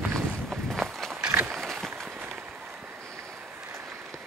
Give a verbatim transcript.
(no speech)